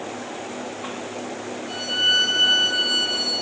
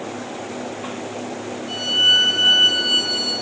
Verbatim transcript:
(no speech)